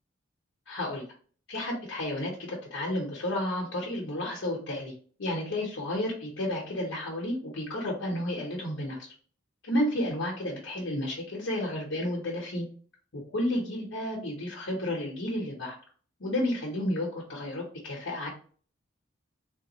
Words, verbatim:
هاقول لك، في حبة حيوانات كده بتتعلم بسرعة عن طريق الملاحظة والتقليد، يعني تلاقي الصغير بيتابع كده اللي حواليه وبيجرب بقى إن هو يقلدهم بنفسه. كمان في أنواع كده بتحل المشاكل زي الغربان والدلافين، وكل جيل بقى بيضيف خبرة للجيل اللي بعده، وده بيخليهم يواجهوا التغيرات بكفاءة عالية.